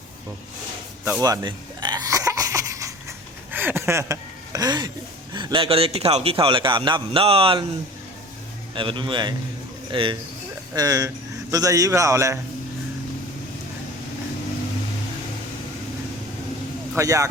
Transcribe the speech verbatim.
ตาอ้วนนี่ แล้วก็จะกินข้าวกินข้าวแล้วก็อาบน้ำนอนไอ้มันเมื่อยเออเออตัวใจยิ้มข้าวเลยเขาอยาก